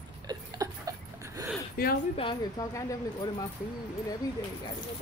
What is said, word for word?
Y'all, we out here talking. I definitely ordered my food and everything. Gotta go